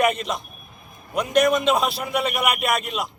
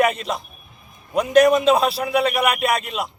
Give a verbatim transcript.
ಆಗಿಲ್ಲ, ಒಂದೇ ಒಂದು ಭಾಷಣದಲ್ಲಿ ಗಲಾಟೆ ಆಗಿಲ್ಲ.